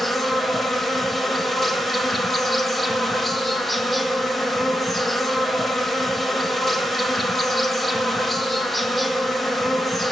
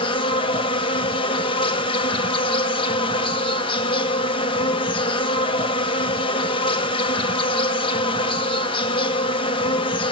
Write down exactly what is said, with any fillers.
(no speech)